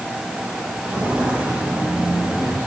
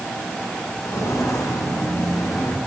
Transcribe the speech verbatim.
(no speech)